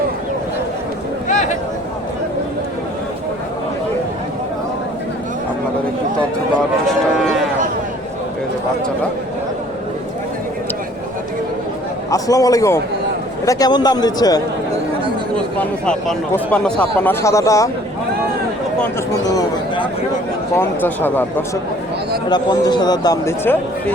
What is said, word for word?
আপনাদের একটু তথ্য দেওয়ার চেষ্টা করি। এই যে বাচ্চাটা। আসসালামু আলাইকুম, এটা কেমন দাম দিচ্ছে? পঁচপান্ন ছাপ্পান্ন। আর সাদাটা পঞ্চাশ পঞ্চাশ হাজার। দর্শক এটা পঞ্চাশ হাজার দাম দিচ্ছে।